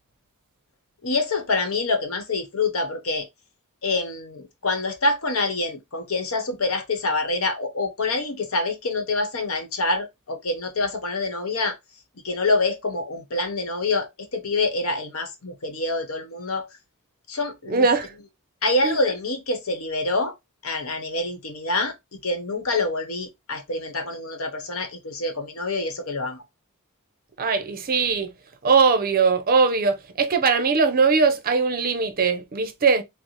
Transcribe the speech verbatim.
Y eso es para mí lo que más se disfruta, porque em, cuando estás con alguien con quien ya superaste esa barrera, o, o con alguien que sabes que no te vas a enganchar o que no te vas a poner de novia y que no lo ves como un plan de novio, este pibe era el más mujeriego de todo el mundo. Yo, No. hay algo de mí que se liberó a, a nivel intimidad y que nunca lo volví a experimentar con ninguna otra persona, inclusive con mi novio, y eso que lo amo. Ay, y sí, obvio, obvio. Es que para mí los novios hay un límite, ¿viste?